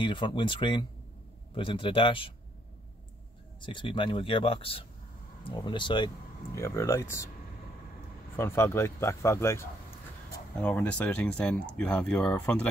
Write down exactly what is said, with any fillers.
Heated front windscreen, built into the dash. Six-speed manual gearbox. Over on this side, you have your lights. Front fog light, back fog light. And over on this side of things then, you have your frontal